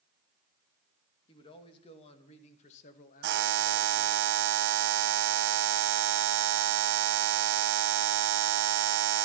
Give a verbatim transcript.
He would always go on reading for several hours.